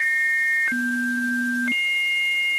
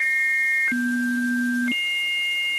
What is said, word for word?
(no speech)